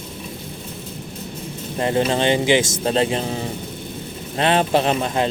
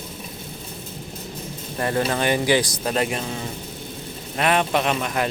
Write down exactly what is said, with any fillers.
Lalo na ngayon guys, talagang napakamahal